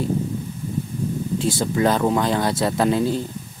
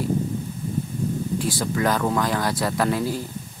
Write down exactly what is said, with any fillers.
di sebelah rumah yang hajatan ini